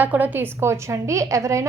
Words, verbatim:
కూడా తీసుకోవచ్చండి. ఎవరైనా